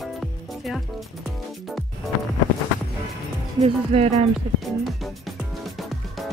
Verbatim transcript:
Yeah. This is where I'm sitting.